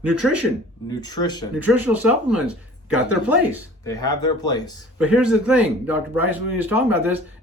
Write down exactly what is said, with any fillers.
Nutrition. Nutrition. Nutritional supplements got their place. They have their place. But here's the thing, Doctor Bryce, when he was talking about this,